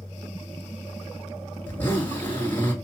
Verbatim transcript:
(no speech)